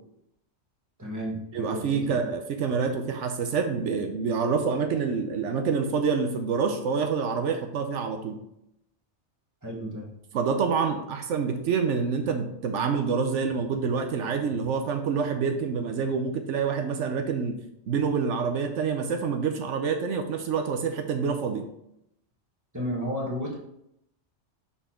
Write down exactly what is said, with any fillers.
تمام. بيبقى في ك... في كاميرات وفي حساسات ب- بيعرفوا اماكن ال... الاماكن الفاضيه اللي في الجراج، فهو ياخد العربيه يحطها فيها على طول. حلو ده. فده طبعا احسن بكتير من ان انت تبقى عامل جراج زي اللي موجود دلوقتي العادي، اللي هو فاهم كل واحد بيركن بمزاجه، وممكن تلاقي واحد مثلا راكن بينه وبين العربيه التانيه مسافه ما تجيبش عربيه تانيه، وفي نفس الوقت هو سايب حته كبيره فاضيه. تمام، هو الروت